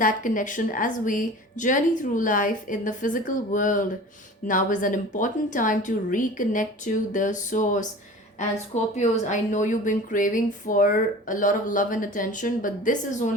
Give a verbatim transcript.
that connection as we journey through life in the physical world. Now is an important time to reconnect to the source. And Scorpios, I know you've been craving for a lot of love and attention, but this is only